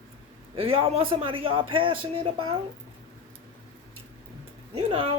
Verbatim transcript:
If y'all want somebody y'all passionate about, you know,